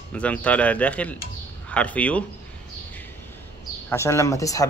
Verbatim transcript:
نظام طالع داخل حرف يو عشان لما تسحب